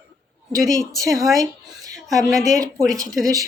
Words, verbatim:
যদি ইচ্ছে হয় আপনাদের পরিচিতদের